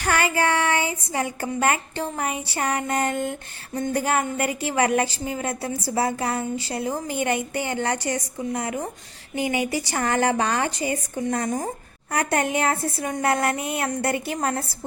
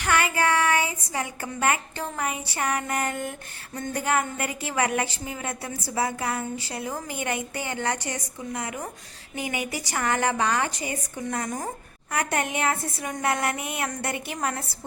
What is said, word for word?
Hi guys, welcome back to my channel. ముందుగా అందరికీ వరలక్ష్మి వ్రతం శుభాకాంక్షలు. మీరైతే ఎలా చేసుకున్నారు? నేనైతే చాలా బాగా చేసుకున్నాను. ఆ తల్లి ఆశీస్సులు ఉండాలని అందరికీ మనస్ఫూర్తిగా